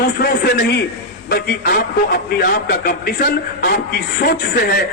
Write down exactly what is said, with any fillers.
दूसरों से नहीं, बल्कि आपको अपनी आप का कंपटीशन आपकी सोच से है।